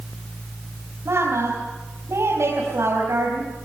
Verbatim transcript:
Mama, may I make a flower garden?